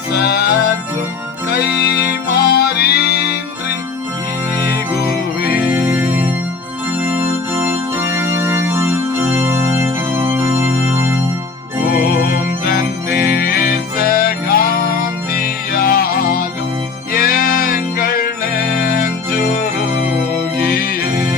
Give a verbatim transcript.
சற்றும் கை மாறின்றி ஈகுவே ஓம் தந்தே